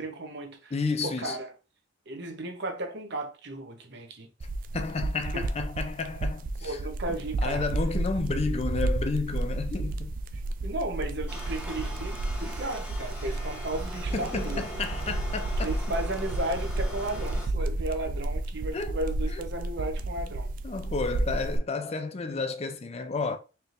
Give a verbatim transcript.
brincam muito. Isso, Pô, isso. Cara, eles brincam até com gato de rua que vem aqui. Pô, nunca vi, cara. Ainda bom que não brigam, né? Brincam, né? Não, mas eu preferia que gato, cara, pra espantar os bichos da rua. Eles fazem amizade até com o ladrão. Se vier ladrão aqui, vai, vai os dois fazem amizade com o ladrão. Não, pô, tá, tá certo eles, acho que é assim, né? Ó,